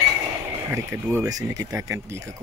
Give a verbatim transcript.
Hari kedua biasanya kita akan pergi ke